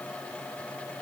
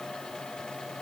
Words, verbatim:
(no speech)